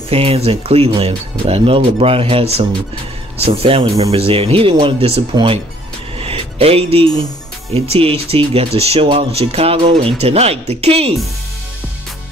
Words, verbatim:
fans in Cleveland. I know LeBron had some some family members there, and he didn't want to disappoint. A D and T H T got to show out in Chicago, and tonight the King